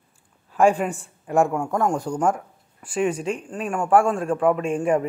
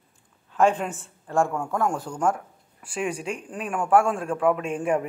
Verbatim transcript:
Hi friends, எல்லாருக்கும் வணக்கம். நான் உங்கள் சுகுமார் ஸ்ரீ விசிட்டி. இன்றைக்கி நம்ம பார்க்க வந்திருக்க ப்ராப்பர்ட்டி எங்கே அப்படின்னு